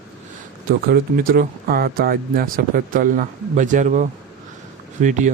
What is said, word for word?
તો ખેડૂત મિત્રો, આ હતા આજના સફેદ તલના બજાર ભાવ વિડીયો.